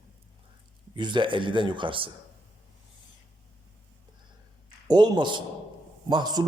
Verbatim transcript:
yüzde elliden yukarısı. Olmasın. Mahsulü